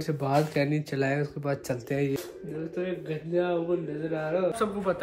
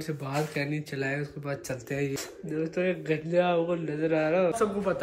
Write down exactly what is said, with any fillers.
से बात करनी चलाए, उसके बाद चलते हैं। ये दोस्तों एक गंजा वो नजर आ रहा है, सबको पता